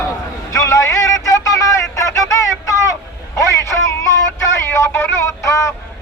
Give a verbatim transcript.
জুলাইয়ের চেতনায় তেজ দীপ্ত বৈষম্য চাই অবরুদ্ধ